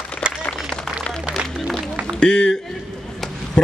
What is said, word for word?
І